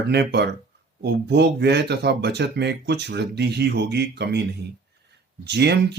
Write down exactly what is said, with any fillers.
बढ़ने पर उपभोग व्यय तथा बचत में कुछ वृद्धि ही होगी, कमी नहीं। जीएम की